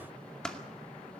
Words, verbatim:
(no speech)